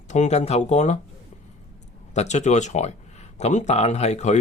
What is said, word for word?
通筋透乾啦，突出咗個財。咁但係佢